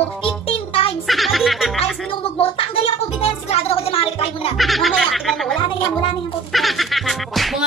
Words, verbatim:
fifteen times. fifteen times, minumog mo. Tanggal yung COVID na yan. Sigurado ako dyan, ma-reply mo na. Mamaya, tignan mo. Wala na yan, wala na yan COVID na yan.